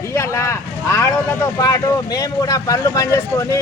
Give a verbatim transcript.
ఇవాళ ఆడోళ్ళతో పాటు మేము కూడా పనులు పని చేసుకొని